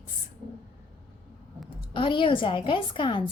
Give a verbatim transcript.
और ये हो जाएगा इसका आंसर।